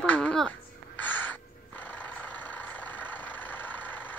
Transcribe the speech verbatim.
banget.